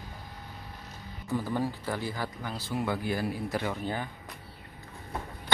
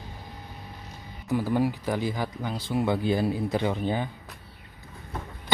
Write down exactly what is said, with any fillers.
Teman-teman, kita lihat langsung bagian interiornya.